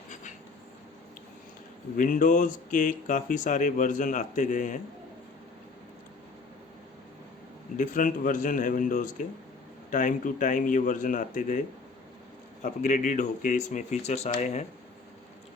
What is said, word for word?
Windows के काफ़ी सारे वर्ज़न आते गए हैं, डिफरेंट वर्ज़न है विंडोज़ के, टाइम टू टाइम ये वर्ज़न आते गए, अपग्रेडेड होके इसमें फीचर्स आए हैं।